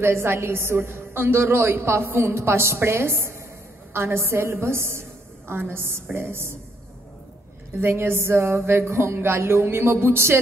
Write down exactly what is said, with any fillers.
dhe zalisur, ndërroj pa fund pa shpres, anës elbës, anës spres. Dhe një zë vegon nga lumi më buqet